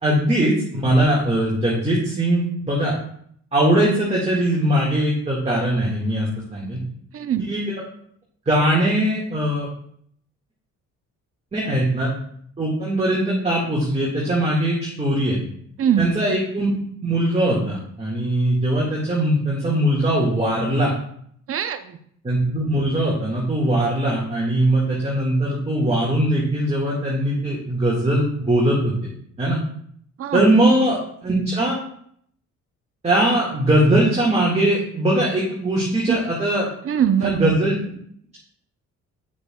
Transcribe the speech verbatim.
अगदीच मला अ, जगजीत सिंग बघा, आवडायचं त्याच्या री मागे एक कारण आहे, मी असं सांगेल, हं. की गाणे अ नाही आहेत ना, लोकांपर्यंत का पोहोचली आहे, त्याच्यामागे एक स्टोरी आहे. हं. त्यांचा एकूण मुलगा होता आणि जेव्हा त्याच्या त्यांचा मुलगा वारला हं. त्यांचा जो मुलगा होता ना, तो वारला आणि मग त्याच्यानंतर तो वारून देखील जेव्हा त्यांनी ते गझल बोलत होते, आहे ना. तर हां. मग त्यांच्या त्या गझलच्या मागे बघा, एक गोष्टीच्या आता हं. त्या गझल